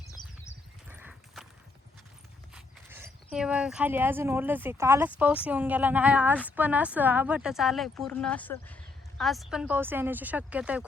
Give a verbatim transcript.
हे बघा खाली अजून ओलंच आहे. कालच पाऊस येऊन गेला ना, आज पण असं आभटच आलंय पूर्ण असं. आज पण पाऊस येण्याची शक्यता आहे.